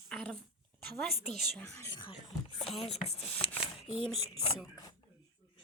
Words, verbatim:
арав таваас дээш байх болохоор сайн л гэсэн. Ийм л гэсэн үг.